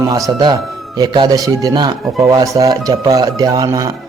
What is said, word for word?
ಮಾಸದ ಏಕಾದಶಿ ದಿನ ಉಪವಾಸ, ಜಪ, ಧ್ಯಾನ